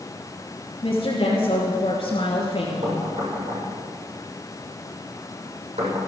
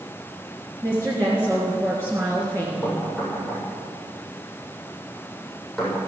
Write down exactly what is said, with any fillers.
Mister Next Oglethorpe smiled faintly.